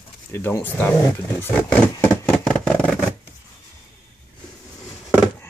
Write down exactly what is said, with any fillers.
it don't stop reproducing.